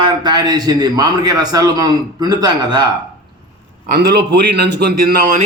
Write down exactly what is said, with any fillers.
తయారు చేసింది. మామిడికాయ రసాలు మనం పిండుతాం కదా, అందులో పూరి నంచుకొని తిందామని